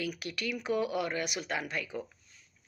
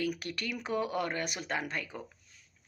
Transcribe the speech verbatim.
की टीम को और सुल्तान भाई को।